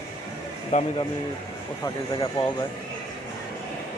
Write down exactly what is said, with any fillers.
দামি দামি পোশাকের জায়গা পাওয়া যায়।